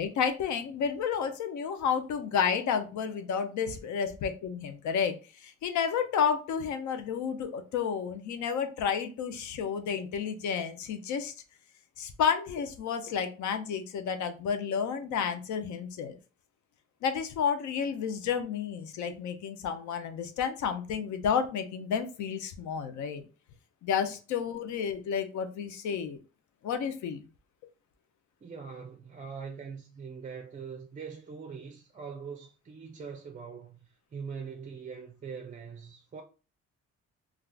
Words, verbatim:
Right? I think Birbal also knew how to guide Akbar without disrespecting him, correct? He never talked to him a rude tone, he never tried to show the intelligence, he just spun his words like magic so that Akbar learned the answer himself. That is what real wisdom means, like making someone understand something without making them feel small, right? Their story, like what we say. What do you feel? Yeah, I can think that uh, their stories almost teach us about humanity and fairness. For